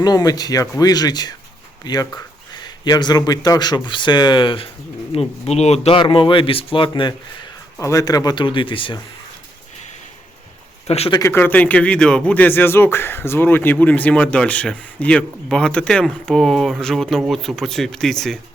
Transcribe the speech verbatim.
Економить, як вижити, як, як зробити так, щоб все ну, було дармове, безплатне, але треба трудитися. Так що таке коротеньке відео. Буде зв'язок зворотній, будемо знімати далі. Є багато тем по животноводству, по цій птиці.